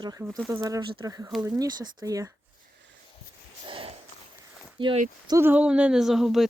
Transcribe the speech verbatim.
трохи, бо тут зараз вже трохи холодніше стає. Йой, тут головне не загубити